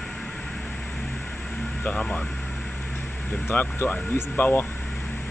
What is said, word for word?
Da haben wir mit dem Traktor einen Wiesenbauer.